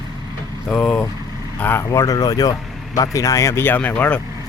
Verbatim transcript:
તો આ વડ લો જો, બાકીના અહીંયા બીજા અમે વડ